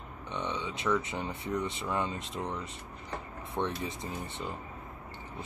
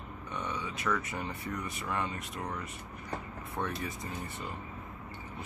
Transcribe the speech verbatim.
uh, the church and a few of the surrounding stores before he gets to me. So